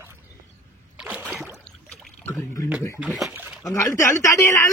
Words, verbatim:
அங்க அழுத்து அழுத்து அடியல